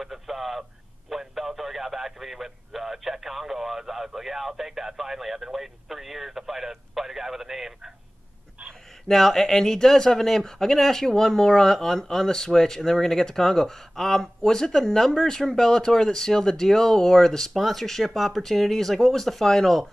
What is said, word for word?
with this, uh, when Bellator got back to me with uh, Czech Congo, I was, I was like, yeah, I'll take that. Finally, I've been waiting three years to fight a fight a guy with a name. Now, and he does have a name. I'm going to ask you one more on, on, on the switch, and then we're going to get to Congo. Um, was it the numbers from Bellator that sealed the deal, or the sponsorship opportunities? Like, what was the final